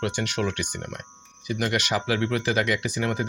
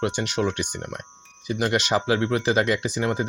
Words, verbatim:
করেছেন ষোলোটি সিনেমায়। সিদ্ধনায়কের শাপলার বিপরীতে তাকে একটি সিনেমাতে